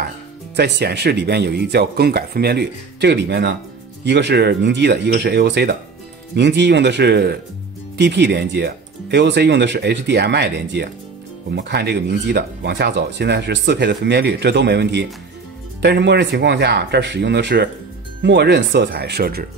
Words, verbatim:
在显示里边有一个叫更改分辨率，这个里面呢，一个是明基的，一个是 A O C 的。明基用的是 D P 连接 ，A O C 用的是 H D M I 连接。我们看这个明基的往下走，现在是 四K 的分辨率，这都没问题。但是默认情况下，这儿使用的是默认色彩设置，